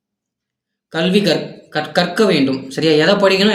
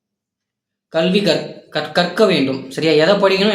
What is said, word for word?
கல்வி கற் கற்க வேண்டும். சரியா? எதை படிக்கணும்